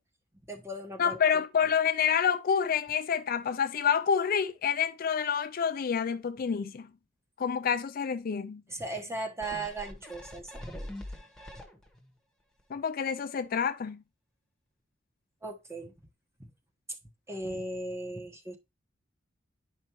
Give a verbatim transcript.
después de una No, pandemia. pero por lo general ocurre en esa etapa. O sea, si va a ocurrir, es dentro de los ocho días después que inicia. Como que a eso se refiere. Esa, esa está ganchosa, esa pregunta. No, porque de eso se trata. Ok. Eh,